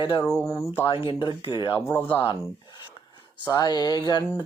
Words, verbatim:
ரூமும் தாங்கின்றிருக்கு. அவ்வளவுதான். ச ஏகன்